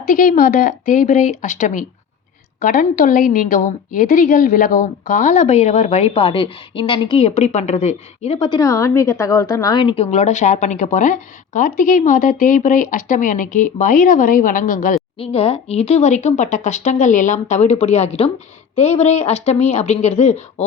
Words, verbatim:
கார்த்திகை மாத தேய்பிறை அஷ்டமி. கடன் தொல்லை நீங்கவும் எதிரிகள் விலகவும் கால பைரவர் வழிபாடு இந்த அன்னைக்கு எப்படி பண்ணுறது, இதை பற்றின ஆன்மீக தகவல் தான் நான் இன்னைக்கு உங்களோட ஷேர் பண்ணிக்க போகிறேன். கார்த்திகை மாத தேய்பிறை அஷ்டமி அன்னைக்கு பைரவரை வணங்குங்கள். நீங்கள் இது வரைக்கும் பட்ட கஷ்டங்கள் எல்லாம் தவிடுபடியாகிடும். தேய்பிறை அஷ்டமி அப்படிங்கிறது